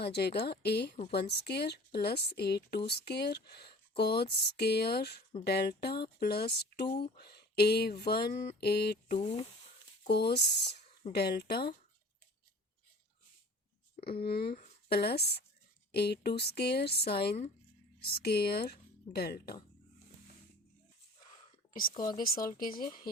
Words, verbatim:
आ जाएगा ए one square plus A to square cos square delta plus two A one A to cos delta plus A to square sine square delta. इसको आगे solve कीजिए।